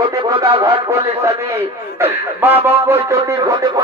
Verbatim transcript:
ক্ষতি প্রদা ঘাট করলে স্বামী মা বঙ্গোর চন্ডীর ক্ষতি